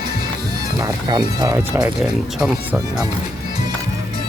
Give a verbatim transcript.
ตลาดการค้าชายแดนช่องสวนน้ำ